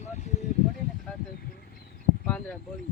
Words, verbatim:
પાંદડા બળી